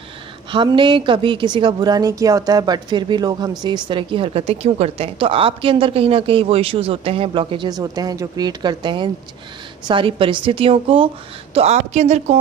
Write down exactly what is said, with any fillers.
हमने कभी किसी का बुरा नहीं किया होता है, बट फिर भी लोग हमसे इस तरह की हरकतें क्यों करते हैं? तो आपके अंदर कहीं ना कहीं वो इश्यूज़ होते हैं, ब्लॉकेजेस होते हैं जो क्रिएट करते हैं सारी परिस्थितियों को। तो आपके अंदर कौन